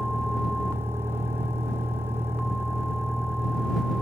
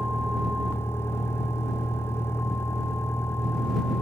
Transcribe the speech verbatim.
(no speech)